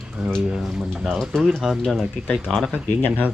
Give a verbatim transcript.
rồi mình đỡ tưới hơn nên là cái cây cỏ nó phát triển nhanh hơn.